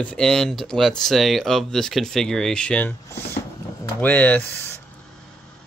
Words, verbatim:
end, let's say, of this configuration with